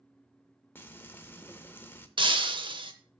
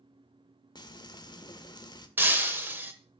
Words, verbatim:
(no speech)